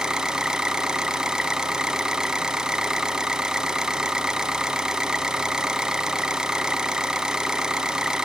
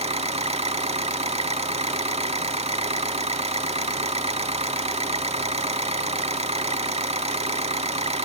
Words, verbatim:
(no speech)